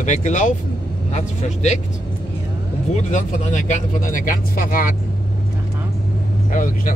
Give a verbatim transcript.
weggelaufen, hat sich versteckt ja. und wurde dann von einer, von einer Gans verraten. Aha. Ja, also